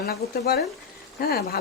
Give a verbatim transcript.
রান্না করতে পারেন। হ্যাঁ,